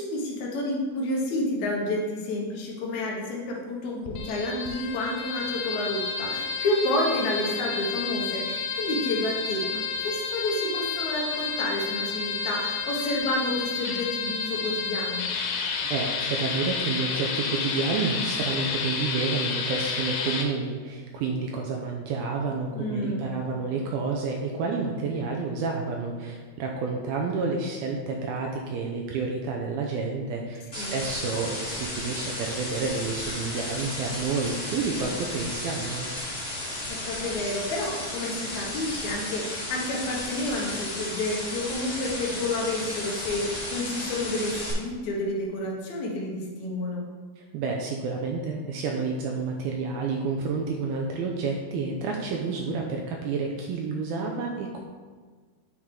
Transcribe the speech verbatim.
I visitatori incuriositi da oggetti semplici, come ad esempio appunto un cucchiaio antico, anche una ciotola rotta, più volte dalle statue famose. Quindi chiedo a te, ma che storie si possono raccontare su una civiltà osservando questi oggetti di uso quotidiano? Beh, c'è da dire che gli oggetti quotidiani mostrano come vivevano le persone comuni, quindi cosa mangiavano, come Mm, riparavano le cose e quali materiali usavano, raccontando le scelte pratiche e le priorità della gente, sì. spesso si finisce per vedere delle somiglianze a noi, più di quanto pensiamo. È proprio vero, però come si capisce anche a chi appartenevano questi oggetti o comunque che solo avessero se non ci sono delle scritte o delle decorazioni che li distinguono? Beh, sicuramente si analizzano materiali, confronti con altri oggetti e tracce d'usura per capire chi li usava e